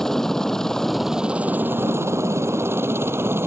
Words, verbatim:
(no speech)